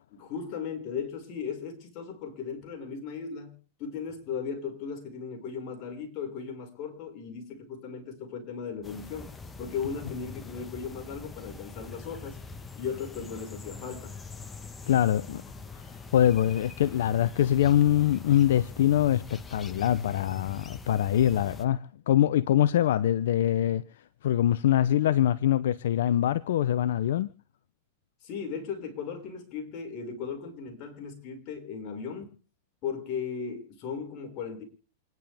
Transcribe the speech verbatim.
Justamente, de hecho sí, es, es chistoso porque dentro de la misma isla tú tienes todavía tortugas que tienen el cuello más larguito, el cuello más corto, y dice que justamente esto fue el tema de la evolución, porque unas tenían que tener el cuello más largo para alcanzar las hojas y otras pues no les hacía falta. Claro, joder, pues es que la verdad es que sería un, un destino espectacular para, para ir, la verdad. ¿Cómo, ¿Y cómo se va? Desde, porque como son unas islas, imagino que se irá en barco o se va en avión. Sí, de hecho, de Ecuador tienes que irte, eh, de Ecuador continental tienes que irte en avión porque son como cuarenta.